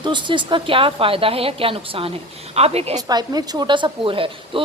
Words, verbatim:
तो उससे इसका क्या फ़ायदा है या क्या नुकसान है। आप एक इस पाइप में एक छोटा सा पोर है तो